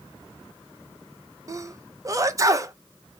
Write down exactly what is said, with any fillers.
(no speech)